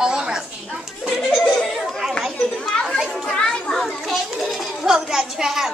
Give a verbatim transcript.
All around. I like it. Oh, that trap.